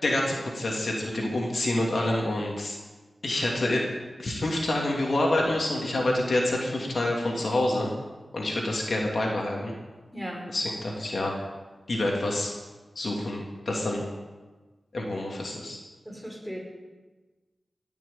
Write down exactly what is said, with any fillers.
der ganze Prozess jetzt mit dem Umziehen und allem und ich hätte fünf Tage im Büro arbeiten müssen und ich arbeite derzeit fünf Tage von zu Hause und ich würde das gerne beibehalten. Ja. Deswegen dachte ich, ja, lieber etwas suchen, das dann im Homeoffice ist. Das verstehe ich.